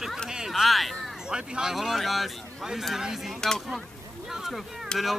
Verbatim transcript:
Shake your hands. Hi. Right behind you. Hold on, guys. Easy, easy. El, come on. Let's go. Let El